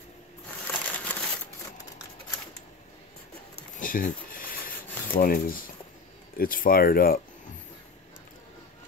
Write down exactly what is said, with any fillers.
It's funny because it's fired up.